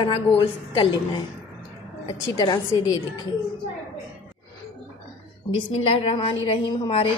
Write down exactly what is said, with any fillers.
तरह गोल कर लेना है, अच्छी तरह से दे देखें। बिस्मिल्लाहिर्रहमानिर्रहीम। हमारे